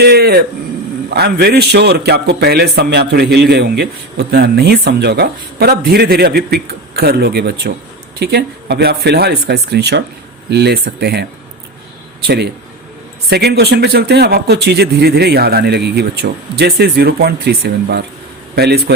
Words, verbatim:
I am very sure कि आपको पहले समय आप थोड़े हिल गए होंगे, उतना नहीं समझोगा, पर आप धीरे धीरे अभी पिक कर लोगे बच्चों। ठीक है, अभी आप फिलहाल इसका स्क्रीनशॉट ले सकते हैं। चलिए सेकेंड क्वेश्चन पे चलते हैं। अब आपको चीजें धीरे धीरे याद आने लगेगी बच्चों, जैसे zero point three seven bar. पहले इसको